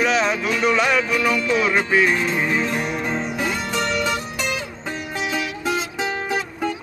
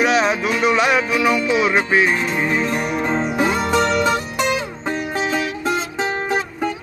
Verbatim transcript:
Dundulai dunung purpiri